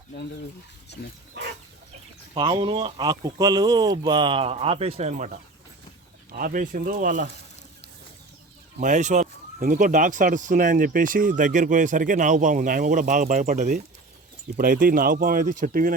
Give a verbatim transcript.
పామును ఆ కుక్కలు ఆపేసినాయి అనమాట. ఆపేసిండ్రు వాళ్ళ మహేష్ వాళ్ళు ఎందుకో డాగ్స్ అడుస్తున్నాయని చెప్పేసి దగ్గరికి పోయేసరికి నాగుపాము ఉంది. ఆమె కూడా బాగా భయపడ్డది. ఇప్పుడైతే ఈ నాగుపాము అయితే చెట్టు